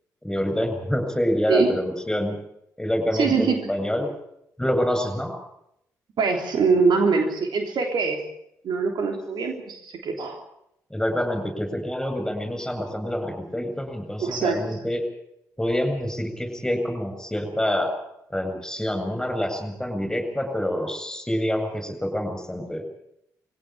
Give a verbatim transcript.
ni ahorita no te diría la Sí, traducción sí, sí, exactamente en sí. español. No lo conoces, ¿no? Pues mm, más o menos, sí. Eh, Sé qué es. No lo conozco bien, pero sí sé qué es. Exactamente, que sé que es algo que también usan bastante los arquitectos, entonces Exacto. realmente podríamos decir que sí hay como cierta relación, no una relación tan directa, pero sí digamos que se tocan bastante.